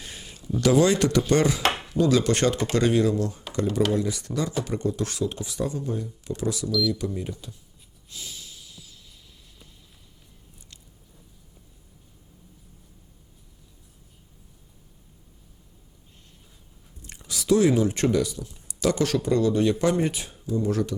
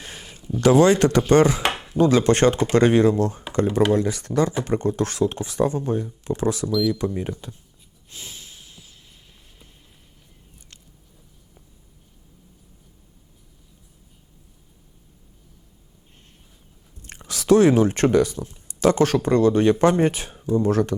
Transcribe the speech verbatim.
Давайте тепер, ну, для початку перевіримо калібрувальний стандарт, наприклад, ту ж сотку вставимо і попросимо її поміряти. сто і нуль, чудесно. Також у приладу є пам'ять, ви можете